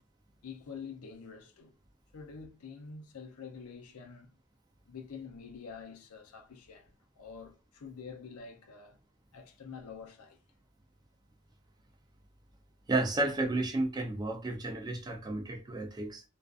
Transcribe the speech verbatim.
equally dangerous too. So, do you think self regulation within media is uh, sufficient, or should there be like uh, external oversight? Yeah, self regulation can work if journalists are committed to ethics.